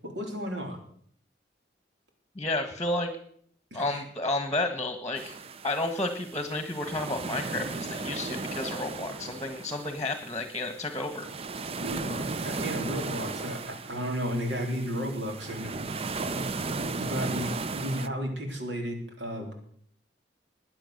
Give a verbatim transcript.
What's going on? Yeah, I feel like on on that note, like I don't feel like people, as many people are talking about Minecraft as they used to because of Roblox. Something something happened in that game that took over. I can't Roblox. I, I don't know, and they got me to Roblox and um, highly pixelated uh,